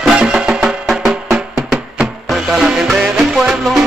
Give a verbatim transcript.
Cuenta la gente del pueblo